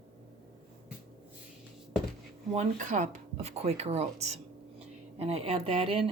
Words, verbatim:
one cup of Quaker oats. And I add that in